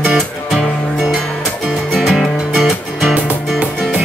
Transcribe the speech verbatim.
(no speech)